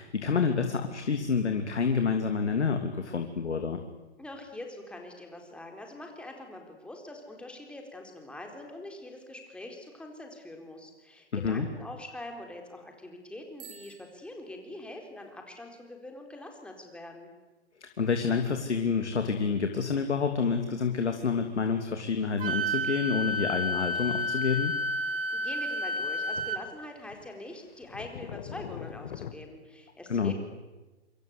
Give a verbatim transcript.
Wie kann man denn besser abschließen, wenn kein gemeinsamer Nenner gefunden wurde? Auch hierzu kann ich dir was sagen. Also mach dir einfach mal bewusst, dass Unterschiede jetzt ganz normal sind und nicht jedes Gespräch zu Konsens führen muss. Gedanken Mhm. aufschreiben oder jetzt auch Aktivitäten wie Spazierengehen, die helfen dann Abstand zu gewinnen und gelassener zu werden. Und welche langfristigen Strategien gibt es denn überhaupt, um insgesamt gelassener mit Meinungsverschiedenheiten umzugehen, ohne die eigene Haltung aufzugeben? Gehen wir die mal durch. Also Gelassenheit heißt ja nicht, die eigene Überzeugungen aufzugeben. Es geht Genau.